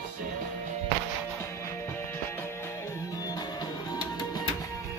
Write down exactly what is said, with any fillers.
(no speech)